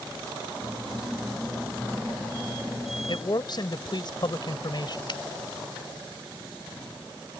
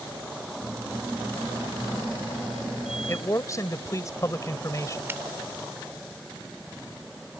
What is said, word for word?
It warps and depletes public information.